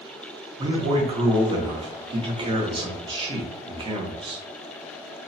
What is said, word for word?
When the boy grew old enough, he took care of his uncle's sheep and camels.